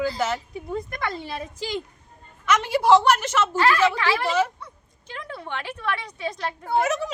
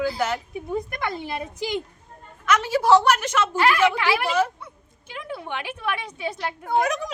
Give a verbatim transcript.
করে দেখ তুই বুঝতে পারলি না রে চি আমি কি ভগবানের সব বুঝে যাব তুই বল কিরকম বড় বড় টেস্ট লাগতেছে